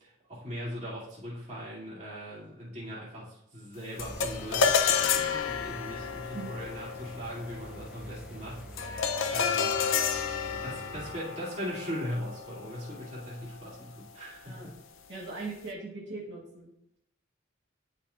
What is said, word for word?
Auch mehr so darauf zurückfallen, äh, Dinge einfach selber von Null eben nicht 'n Tutorial nachzuschlagen, wie man das am besten macht. Ähm, das das wäre das wäre 'ne schöne Herausforderung. Das würde mir tatsächlich Spaß machen. Ja. Ja, also eigene Kreativität nutzen.